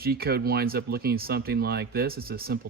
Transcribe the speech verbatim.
G code winds up looking something like this. It's a simple